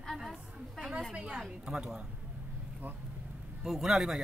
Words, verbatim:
အမတ်ပိတ်လိုက်အမတ်တော့ဟောဟိုခုနလေးမှ